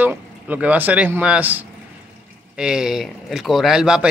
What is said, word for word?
lo que va a hacer es más, eh, el coral va a